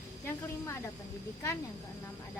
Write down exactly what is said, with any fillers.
Yang kelima ada pendidikan, yang keenam ada